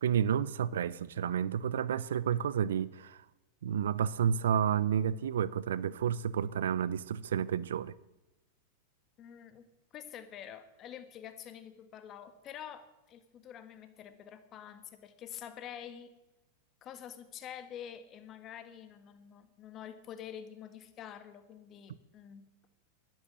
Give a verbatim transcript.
Quindi non saprei sinceramente, potrebbe essere qualcosa di mm, abbastanza negativo e potrebbe forse portare a una distruzione peggiore. Mm, questo è vero, è le implicazioni di cui parlavo, però il futuro a me metterebbe troppa ansia perché saprei cosa succede e magari non, non- non- non ho il potere di modificarlo, quindi mm,